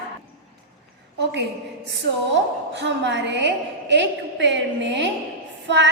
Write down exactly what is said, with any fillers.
okay, सो हमारे एक पेड़ में फाइव